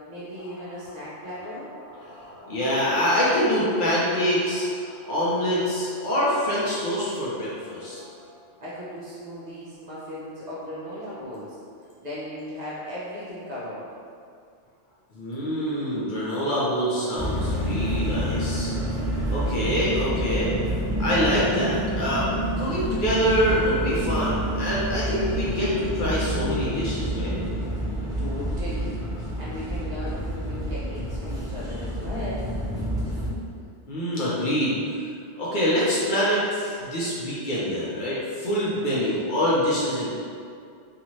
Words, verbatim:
Maybe even a snack platter. Yeah, I, I can do pancakes, omelets, or French toast for breakfast. I could do smoothies, muffins, or granola bowls. Then you'd have everything covered. Mmm, granola bowl sounds really nice. Okay, okay. I like that. Uh, cooking together would be fun, and I think we'd get to try so many dishes, right? Totally. And we can learn cooking techniques from each other as well. Hmm, agreed. Okay, let's plan it this weekend then, right? Full menu, all dishes